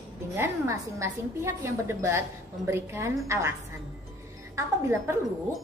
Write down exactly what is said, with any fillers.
dengan masing-masing pihak yang berdebat memberikan alasan. Apabila perlu,